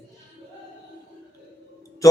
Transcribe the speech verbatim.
(no speech)